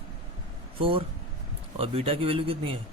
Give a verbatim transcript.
four और beta की value कितनी है